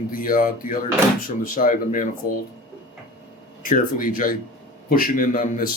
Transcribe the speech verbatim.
the uh, the other tubes from the side of the manifold. Carefully, Jay, pushing in on this